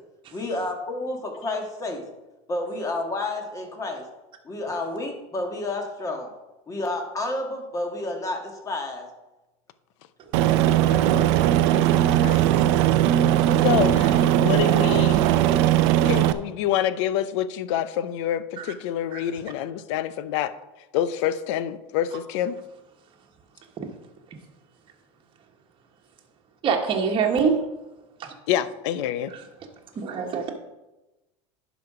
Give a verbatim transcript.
We are fools for Christ's sake, but we are wise in Christ. We are weak, but we are strong. We are honorable, but we are not despised. So, what did we, if you want to give us what you got from your particular reading and understanding from that, those first ten verses, Kim? Yeah, can you hear me? Yeah, I hear you. Perfect.